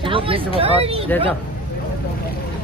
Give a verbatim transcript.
चलो ठीक है, ले जा।